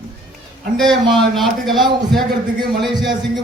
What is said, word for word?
அண்டை மா நாட்டுக்கெல்லாம் சேர்க்கறதுக்கு மலேசியா, சிங்கப்பூர்